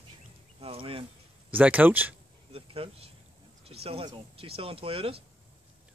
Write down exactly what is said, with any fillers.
Oh man. Is that Coach? Is that Coach? She's selling, she's selling Toyotas?